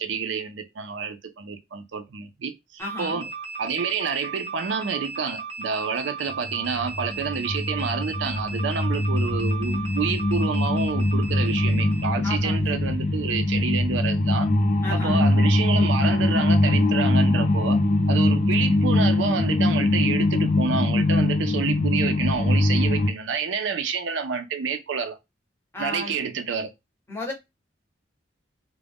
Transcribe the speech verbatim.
செடிகளை வந்துட்டு நாங்க வளர்த்து கொண்டு இருக்கோம் தோட்டமைக்கு. இப்போ அதே மாதிரி நிறைய பேர் பண்ணாம இருக்காங்க. இந்த உலகத்துல பாத்தீங்கன்னா பல பேர் அந்த விஷயத்தையே மறந்துட்டாங்க. அதுதான் நம்மளுக்கு ஒரு உயிர் பூர்வமாவும் கொடுக்குற விஷயமே. ஆக்சிஜன்ன்றது வந்துட்டு ஒரு செடியில இருந்து வர்றதுதான். அப்போ அந்த விஷயங்களை மறந்துடுறாங்க, தவிர்த்துறாங்கன்றப்போ அது ஒரு விழிப்புணர்வா வந்துட்டு அவங்கள்ட்ட எடுத்துட்டு போகணும், அவங்கள்ட்ட வந்துட்டு சொல்லி புரிய வைக்கணும், அவங்களையும் செய்ய வைக்கணும்னா என்னென்ன விஷயங்கள் நம்ம வந்துட்டு மேற்கொள்ளலாம் நடைக்கு எடுத்துட்டு வர. முதல்